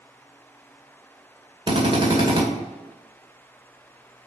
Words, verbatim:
(no speech)